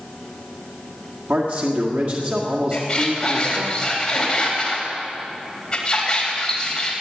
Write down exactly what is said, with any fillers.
Hart seemed to wrench himself almost free from the steps.